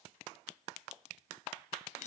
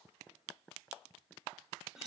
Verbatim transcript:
(no speech)